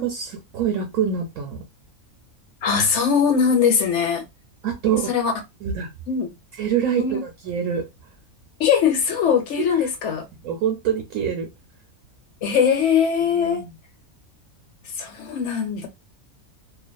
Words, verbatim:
がすっごい楽になったの。あ、そうなんですね。え、そあと、れは、そうだ、うん。セルライトがうん。消える。え、そう、消えるんですか？本当に消える。ええー、そうなんだ。